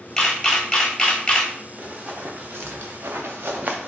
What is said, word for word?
(no speech)